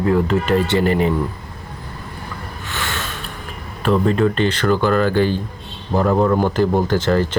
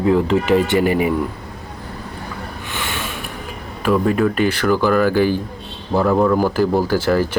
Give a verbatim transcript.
Video দুইটাই জেনে নিন। তো ভিডিওটি শুরু করার আগেই বরাবর মতোই বলতে চাই,